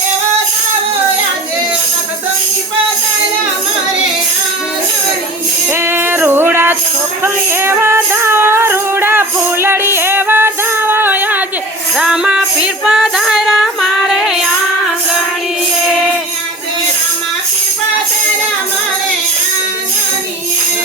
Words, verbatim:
રૂડા ચોખલીએ વધાવો રૂડા ફૂલડીએ વધાવો આજે રામા પીર પધાર્યા મારે આંગણીએ.